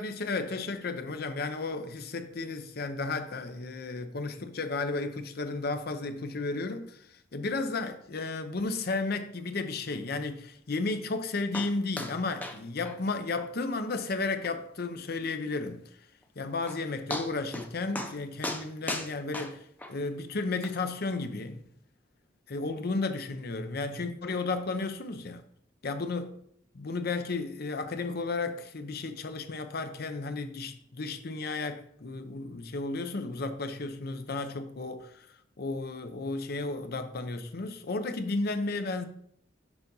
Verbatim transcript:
Evet, teşekkür ederim hocam. Yani o hissettiğiniz, yani daha e, konuştukça galiba ipuçların daha fazla ipucu veriyorum. E, biraz da e, bunu sevmek gibi de bir şey. Yani yemeği çok sevdiğim değil ama yapma yaptığım anda severek yaptığımı söyleyebilirim. Yani bazı yemekleri uğraşırken e, kendimden, yani böyle e, bir tür meditasyon gibi e, olduğunu da düşünüyorum. Yani çünkü buraya odaklanıyorsunuz ya. Yani bunu bunu belki e, akademik olarak bir şey çalışma yaparken hani dış, dış dünyaya e, şey oluyorsunuz, uzaklaşıyorsunuz, daha çok o o o şeye odaklanıyorsunuz. Oradaki dinlenmeye ben